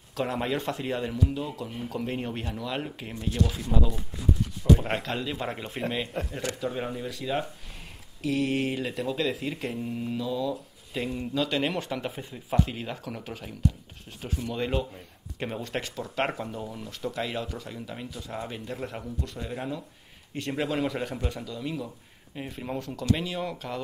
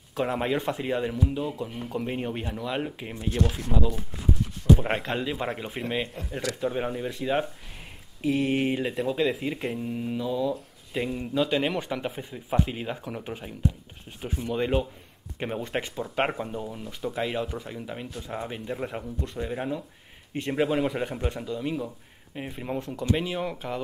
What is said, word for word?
con la mayor facilidad del mundo, con un convenio bianual que me llevo firmado por el alcalde para que lo firme el rector de la universidad, y le tengo que decir que no, ten, no tenemos tanta facilidad con otros ayuntamientos. Esto es un modelo que me gusta exportar cuando nos toca ir a otros ayuntamientos a venderles algún curso de verano, y siempre ponemos el ejemplo de Santo Domingo. Eh, firmamos un convenio, cada